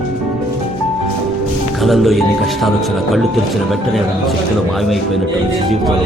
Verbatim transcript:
కళల్లో ఎన్ని కష్టాలు వచ్చినా కళ్ళు తెరిచిన వెంటనే శక్తిలో మాయమైపోయినట్టు జీవితాలు